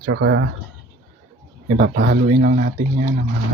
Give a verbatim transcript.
Tsaka ipapahaluin lang natin yan ng